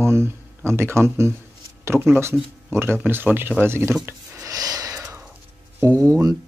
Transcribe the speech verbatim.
und am Bekannten drucken lassen, oder der hat mir das freundlicherweise gedruckt. Und